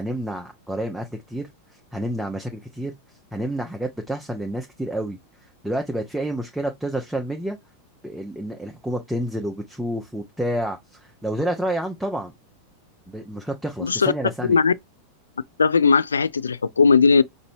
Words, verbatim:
هنمنع جرائم قتل كتير، هنمنع مشاكل كتير، هنمنع حاجات بتحصل للناس كتير قوي. دلوقتي بقت في اي مشكله بتظهر في السوشيال ميديا، ب- ال- ال- الحكومه بتنزل وبتشوف وبتاع. لو طلعت راي عام طبعا ب- المشكله بتخلص في بص، انا ثانيه اتفق لثانيه. معاك اتفق معاك في حته الحكومه دي.